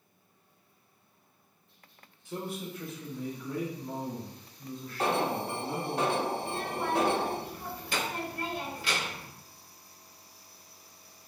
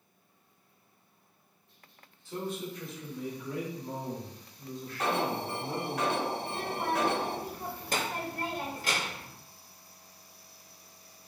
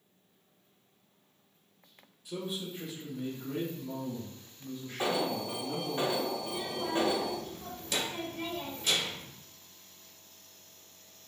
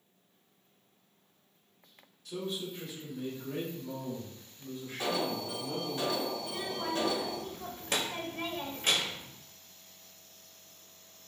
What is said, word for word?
So sutras from the great mole, there's a show.